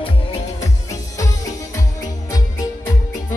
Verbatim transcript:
(no speech)